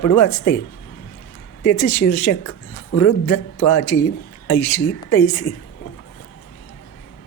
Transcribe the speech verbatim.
पण वाचते. त्याचे शीर्षक वृद्धत्वाची ऐशी तैसी.